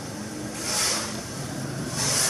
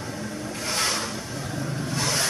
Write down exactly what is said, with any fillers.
(no speech)